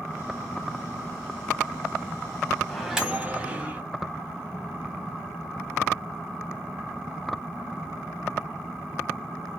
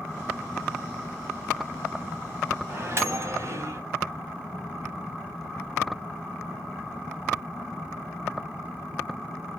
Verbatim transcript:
(no speech)